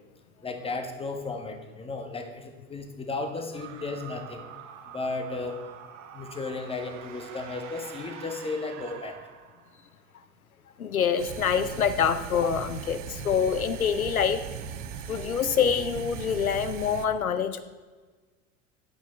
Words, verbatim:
like that's grow from it, you know, like it- with- without the seed there's nothing. But uh, maturing like into wisdom is the seed just say like dormant. Yes, nice metaphor, Ankit. So, in daily life, would you say you rely more on knowledge